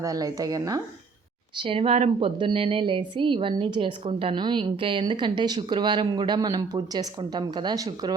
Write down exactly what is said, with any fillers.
అయితే కన్నా శనివారం పొద్దున్నే లేచి ఇవన్నీ చేసుకుంటాను. ఇంకా ఎందుకంటే శుక్రవారం కూడా మనం పూజ చేసుకుంటాం కదా. శుక్రవారం